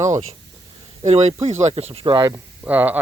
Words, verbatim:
knowledge. Anyway, please like and subscribe. Uh,